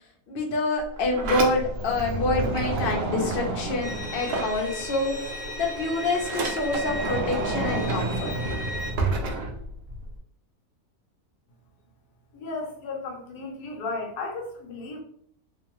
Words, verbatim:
with the embod- uh, embodiment and destruction, and also the purest source of protection and comfort. Yes, you're completely right. I just believe